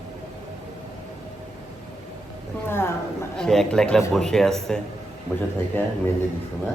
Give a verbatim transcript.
সে একলা একলা বসে আছে, বসে থেকে মেহেন্দি দিচ্ছে না।